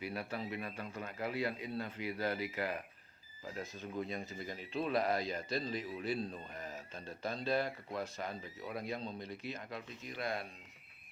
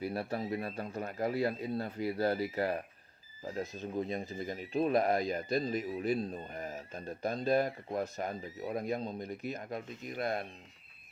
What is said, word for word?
binatang-binatang ternak kalian, inna fi dzalika, pada sesungguhnya yang demikian itu, la ayatin li ulin nuha, tanda-tanda kekuasaan bagi orang yang memiliki akal pikiran.